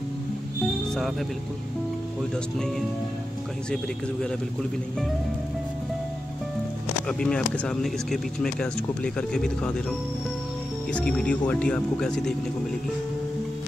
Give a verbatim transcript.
साफ़ है बिल्कुल, कोई डस्ट नहीं है, कहीं से ब्रेकेज वगैरह बिल्कुल भी नहीं है। अभी मैं आपके सामने इसके बीच में कैस्ट को प्ले करके भी दिखा दे रहा हूँ, इसकी वीडियो क्वालिटी आपको कैसी देखने को मिलेगी।